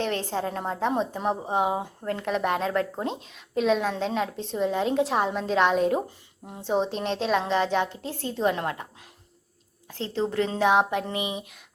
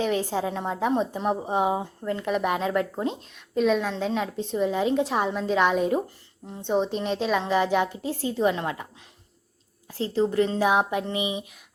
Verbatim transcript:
వేశారన్నమాట. మొత్తం వెనకాల బ్యానర్ పట్టుకొని పిల్లల్ని అందరినీ నడిపిస్తూ వెళ్ళారు. ఇంకా చాలామంది రాలేరు. సో తినైతే లంగా జాకెట్ సీతు అన్నమాట. సీతు, బృంద, పన్ని,